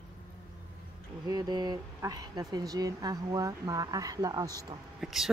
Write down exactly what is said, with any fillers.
وهيدا أحلى فنجان قهوة مع أحلى قشطة.